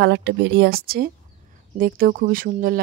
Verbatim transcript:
কালারটা বেরিয়ে আসছে, দেখতেও খুবই সুন্দর লাগছে।